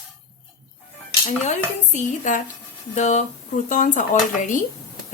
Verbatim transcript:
And here you can see that the croutons are all ready.